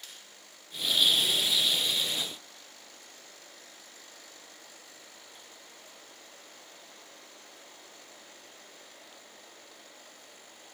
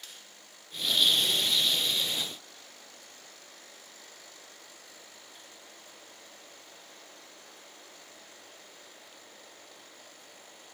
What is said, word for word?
(no speech)